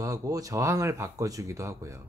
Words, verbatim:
하고 저항을 바꿔주기도 하고요.